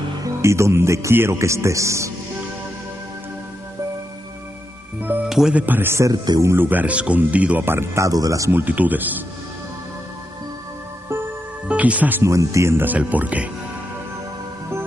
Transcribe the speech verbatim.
y donde quiero que estés. Puede parecerte un lugar escondido, apartado de las multitudes. Quizás no entiendas el porqué.